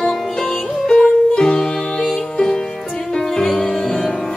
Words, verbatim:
(no speech)